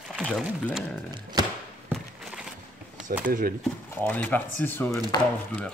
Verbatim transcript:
J'avoue, blanc. Ça fait joli. On est parti sur une page d'ouverture.